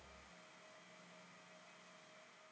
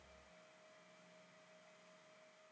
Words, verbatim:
(no speech)